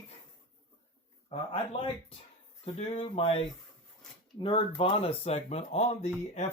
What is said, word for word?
Uh, I'd like to do my Nerdvana segment on the F